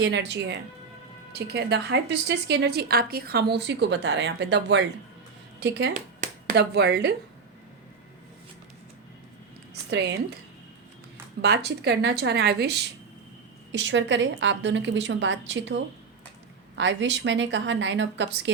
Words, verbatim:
Energy है, ठीक है। द हाई प्रीस्टेस की एनर्जी आपकी खामोशी को बता रहा है यहाँ पे, द वर्ल्ड, ठीक है। द वर्ल्ड, स्ट्रेंथ, बातचीत करना चाह रहे हैं। आई विश, ईश्वर करे आप दोनों के बीच में बातचीत हो। आई विश मैंने कहा नाइन ऑफ कप्स की